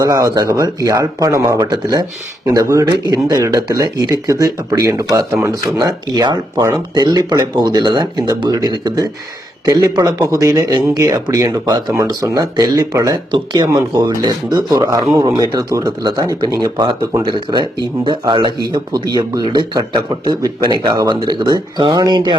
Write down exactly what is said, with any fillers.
முதலாவது தகவல், யாழ்ப்பாண மாவட்டத்தில் இந்த வீடு எந்த இடத்துல இருக்குது அப்படி என்று பார்த்தோம்னு சொன்னால், யாழ்ப்பாணம் தெல்லிப்பளை பகுதியில் தான் இந்த வீடு இருக்குது. தெல்லிப்பளை பகுதியில் எங்கே அப்படி என்று பார்த்தோம்னு சொன்னால், தெல்லிப்பளை துக்கியம்மன் கோவிலிருந்து ஒரு அறுநூறு மீட்டர் தூரத்தில் தான் இப்போ நீங்கள் பார்த்து கொண்டிருக்கிற இந்த அழகிய புதிய வீடு கட்டப்பட்டு விற்பனைக்காக வந்திருக்குது. காணின்ற